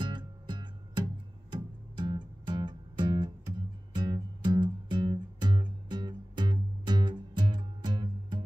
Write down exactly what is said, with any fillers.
(no speech)